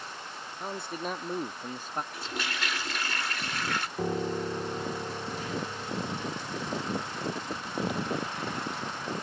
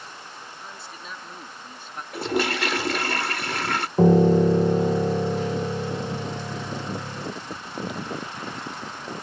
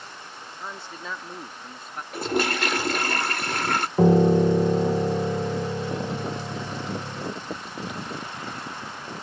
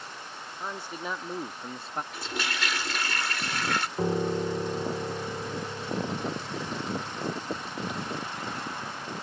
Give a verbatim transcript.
Hans did not move from the spot.